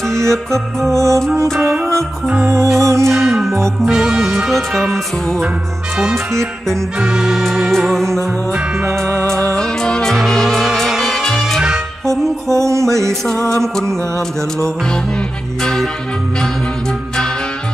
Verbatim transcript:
เทียบกับผมรักคุณหมกมุ่นระกำส่วงผมคิดเป็นห่วงนักหนาผมคงไม่สามคนงามอย่าหลงผิด